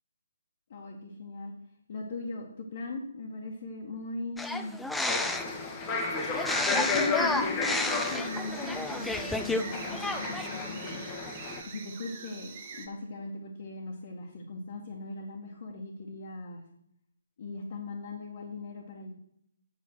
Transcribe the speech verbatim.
Ay, qué genial. Lo tuyo, tu plan me parece muy... Okay, thank you. Si te fuiste básicamente porque, no sé, las circunstancias no eran las mejores y querías... y estás mandando igual dinero para allí.